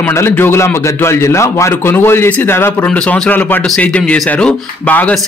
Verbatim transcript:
మండలం జోగులాంబ గద్వాల జిల్లా. వారు కొనుగోలు చేసి దాదాపు రెండు సంవత్సరాల పాటు సేద్యం చేశారు. బాగా